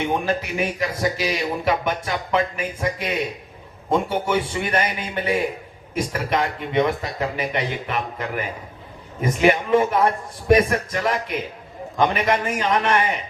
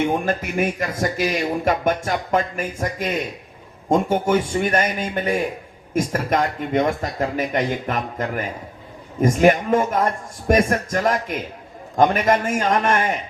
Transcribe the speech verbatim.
उन्नति नहीं कर सके, उनका बच्चा पढ़ नहीं सके, उनको कोई सुविधाएं नहीं मिले, इस प्रकार की व्यवस्था करने का ये काम कर रहे हैं। इसलिए हम लोग आज स्पेशल चला के हमने कहा नहीं आना है,